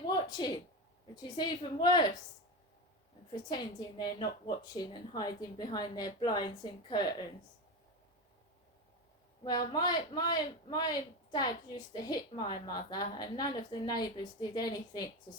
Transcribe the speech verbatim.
watching, which is even worse, and pretending they're not watching and hiding behind their blinds and curtains. Well, my my my dad used to hit my mother, and none of the neighbours did anything to